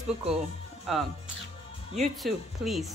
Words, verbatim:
Facebook or um, YouTube, please.